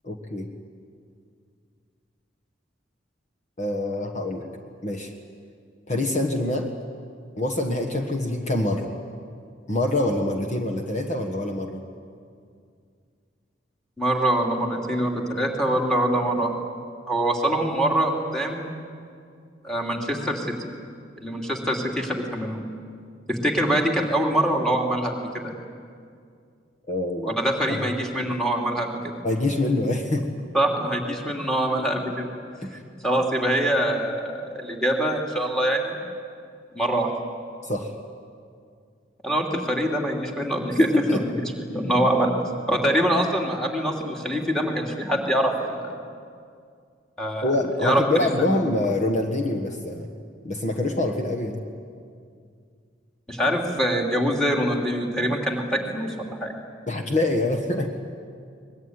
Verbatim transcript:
اوكي. أه هقول لك ماشي. باريس سان جيرمان وصل نهائي تشامبيونز ليج كام مره؟ مره ولا مرتين ولا ثلاثه ولا ولا مره؟ مرة ولا مرتين ولا ثلاثة ولا ولا مرة. هو وصلهم مرة قدام آه، مانشستر سيتي، اللي مانشستر سيتي خدتها منهم. تفتكر بقى دي كانت أول مرة ولا هو عملها قبل كده؟ أه ولا ده فريق ما يجيش منه إن هو عملها قبل كده؟ ما يجيش منه. صح، ما يجيش منه إن هو عملها قبل كده. خلاص يبقى هي الإجابة إن شاء الله يعني مرة واحدة. صح. أنا قلت الفريق ده ما يجيش منه قبل كده. ما يجيش منه إن هو عملها. هو تقريبا أصلا قبل ناصر الخليفي ده ما كانش في حد يعرف هو آه، هو كان يعرف بيلعب باريس سان معاهم جيرمان. رونالدينيو بس يعني، بس ما كانوش معروفين قوي يعني. مش عارف آه، جابوه ازاي رونالدينيو، تقريبا كان محتاج فلوس ولا حاجة. هتلاقي